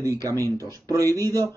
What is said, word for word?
medicamentos. Prohibido